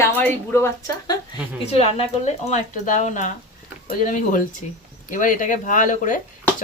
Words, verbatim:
আমার এই বুড়ো বাচ্চা কিছু রান্না করলে ও মা একটু দাও না, ওই জন্য আমি বলছি। এবার এটাকে ভালো করে